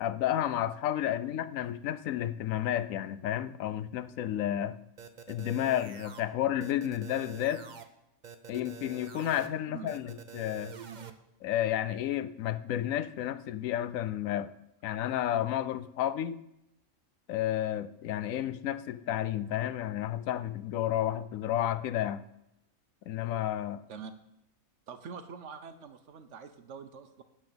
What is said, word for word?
ابداها مع اصحابي لان احنا مش نفس الاهتمامات يعني، فاهم؟ او مش نفس ال- الدماغ في حوار البيزنس ده بالذات. يمكن يكون عشان مثلا مش آه، يعني ايه، ما كبرناش في نفس البيئه مثلا. ما- يعني انا معظم صحابي آه، يعني ايه مش نفس التعليم، فاهم؟ يعني واحد صاحبي في تجاره، واحد في زراعه كده يعني. انما تمام. طب في مشروع معين يا مصطفى انت عايز تبداه انت اصلا؟